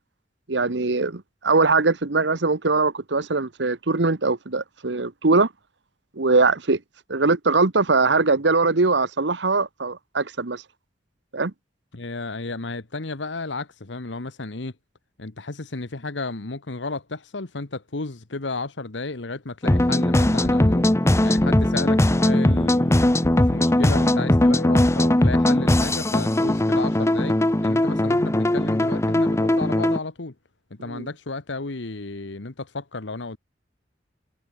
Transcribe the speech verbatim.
يعني اول حاجه جت في دماغي مثلا ممكن وانا كنت مثلا في تورنمنت او في د- في بطوله، وفي غلطت غلطه فهرجع الدقيقه اللي ورا دي واصلحها فاكسب مثلا. فاهم؟ هي هي ما هي التانية بقى العكس، فاهم؟ اللي هو مثلا ايه، انت حاسس ان في حاجة ممكن غلط تحصل، فانت تفوز كده عشر دقايق لغاية ما تلاقي حل مثلا، او يعني حد سألك سؤال في مشكلة وانت عايز تبقى تلاقي حل لحاجة، فتفوز كده عشر دقايق. يعني انت مثلا احنا بنتكلم دلوقتي احنا بنرد على بعض على طول، انت ما مم. عندكش وقت قوي ان انت تفكر. لو انا